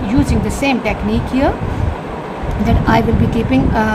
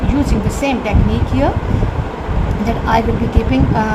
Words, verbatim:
using the same technique here, that I will be keeping uh,